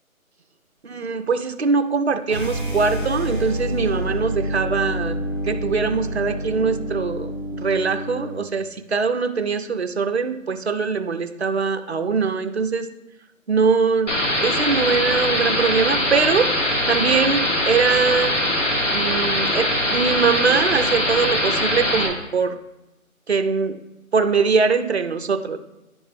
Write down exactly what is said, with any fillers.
Mm, pues es que no compartíamos cuarto, entonces mi mamá nos dejaba que tuviéramos cada quien nuestro relajo, o sea, si cada uno tenía su desorden, pues solo le molestaba a uno, entonces no, ese no era un gran problema, pero también era, mm, eh, mi mamá hacía todo lo posible como por que por mediar entre nosotros.